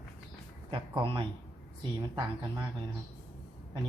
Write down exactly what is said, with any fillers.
กับกองใหม่สีมันต่างกันมากเลยนะครับ